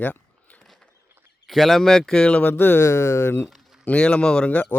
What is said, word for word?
கிழமை கீழே வந்து நீளமாக வருங்க.